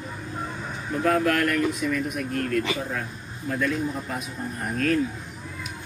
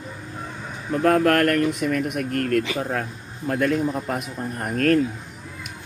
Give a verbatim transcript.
Mababa lang yung semento sa gilid para madaling makapasok ang hangin.